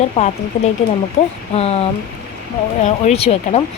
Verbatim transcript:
പാത്രത്തിലേക്ക് നമുക്ക് ഒഴിച്ചു വെക്കണം.